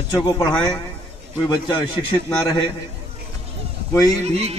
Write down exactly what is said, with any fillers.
बच्चों को पढ़ाएं, कोई बच्चा शिक्षित ना रहे, कोई भी